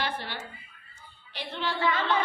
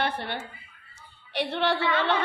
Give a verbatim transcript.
এই জোড়া জোড়া